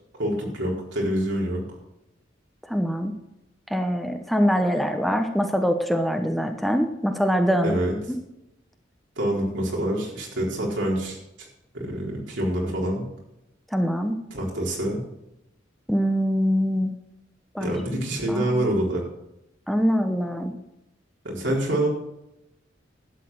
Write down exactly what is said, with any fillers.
Koltuk yok, televizyon yok. Tamam. Ee, sandalyeler var. Masada oturuyorlardı zaten. Masalar dağınık. Evet. Dağınık masalar, işte satranç e, piyonları falan, Tamam. tahtası. Hmm, Ya bir iki şey başka. daha var odada. Allah Allah. Yani sen şu an